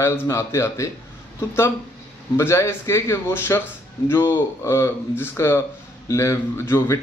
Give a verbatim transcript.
trials में आते आते, तो तब बजाय इसके कि वो शख्स जो जिसका जो